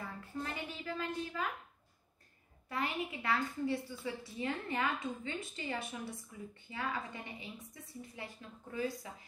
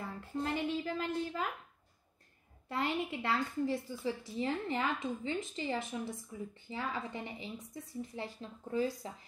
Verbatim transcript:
Gedanken, meine Liebe, mein Lieber. Deine Gedanken wirst du sortieren, ja, du wünschst dir ja schon das Glück, ja, aber deine Ängste sind vielleicht noch größer.